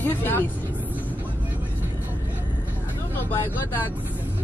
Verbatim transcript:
You feel it? I don't know, but I got that.